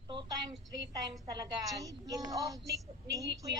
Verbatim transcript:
two times, three times talaga. In off ni, ni Kuya